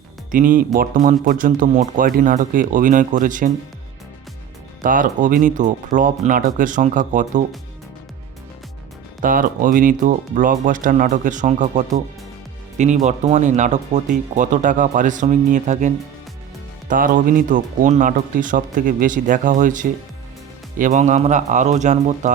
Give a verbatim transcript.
তিনি বর্তমান পর্যন্ত মোট কয়টি নাটকে অভিনয় করেছেন? তার অভিনীত ফ্লপ নাটকের সংখ্যা কত? তার অভিনীত ব্লকবাস্টার নাটকের সংখ্যা কত? তিনি বর্তমানে নাটক প্রতি কত টাকা পারিশ্রমিক নিয়ে থাকেন? তার অভিনীত কোন নাটকটি সবথেকে বেশি দেখা হয়েছে? এবং আমরা আরও জানব তার